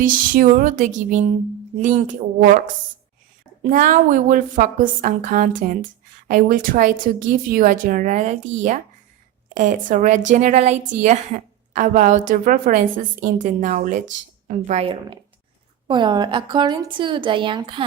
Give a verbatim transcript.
Be sure the given link works. Now we will focus on content. I will try to give you a general idea, uh, sorry, a general idea about the references in the knowledge environment. Well, according to Diane Kahn,